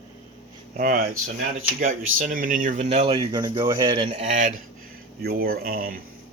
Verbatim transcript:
Alright, so now that you got your cinnamon and your vanilla, you're going to go ahead and add your um,